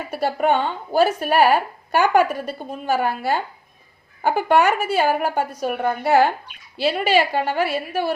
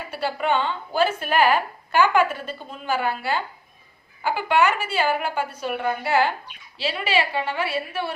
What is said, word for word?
அப்புறம் ஒரு சிலர் காப்பாற்றுறதுக்கு முன் வர்றாங்க. அப்போ பார்வதி அவர்களை பார்த்து சொல்கிறாங்க, என்னுடைய கணவர் எந்த ஒரு